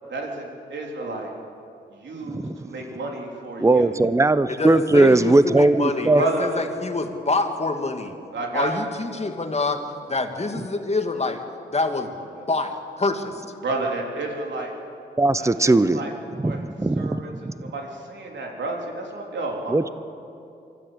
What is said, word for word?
that is an Israelite used to make money for Whoa, you. So now the scripture is withholding money. It says that he was bought for money. Are you teaching, Pana, that this is an Israelite that was bought, purchased? Brother, an Israelite prostituted. Like, servants, nobody's saying that, brother. See, that's what, yo. What?